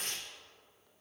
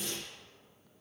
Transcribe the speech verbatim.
(no speech)